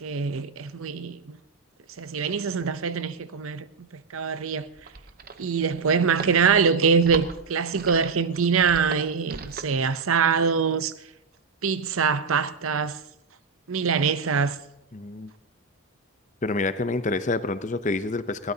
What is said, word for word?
que es muy... O sea, si venís a Santa Fe tenés que comer pescado de río. Y después, más que nada, lo que es de clásico de Argentina, eh, no sé, asados, pizzas, pastas, milanesas. Mm. Pero mira que me interesa de pronto eso que dices del pescado.